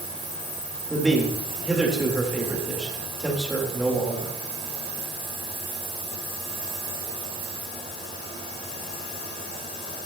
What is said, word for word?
The bee, hitherto her favorite dish, tempts her no longer.